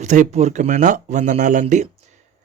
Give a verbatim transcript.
హృదయపూర్వకమైన వందనాలండి.